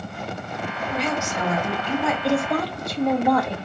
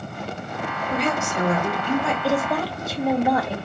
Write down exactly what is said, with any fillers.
Perhaps, however, you might... It is that which you know not,